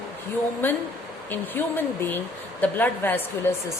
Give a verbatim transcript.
human in human being, the blood vascular system